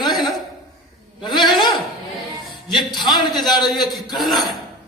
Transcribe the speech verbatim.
है ना, करना है ना, ये ठान के जा रही है कि करना है।